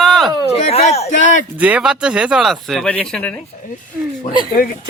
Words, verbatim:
যে পাচ্ছে সে চড়াচ্ছে।